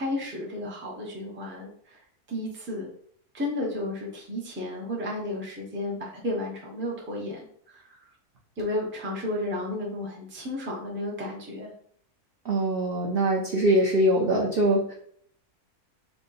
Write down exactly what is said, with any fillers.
开始这个好的循环，第一次真的就是提前或者按那个时间把它给完成，没有拖延。有没有尝试过这然后那种很清爽的那个感觉？哦，那其实也是有的，就